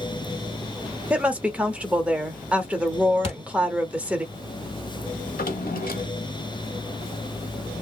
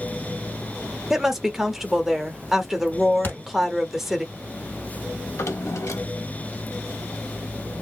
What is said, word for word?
It must be comfortable there after the roar and clatter of the city.